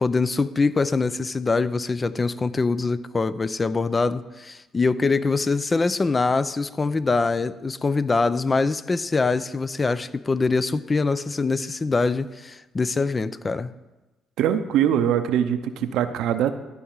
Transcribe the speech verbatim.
podendo suprir com essa necessidade, você já tem os conteúdos que qual vai ser abordado. E eu queria que você selecionasse os convida- os convidados mais especiais que você acha que poderia suprir a nossa necessidade desse evento, cara. Tranquilo, eu acredito que para cada